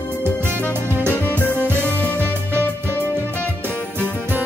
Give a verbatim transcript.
(no speech)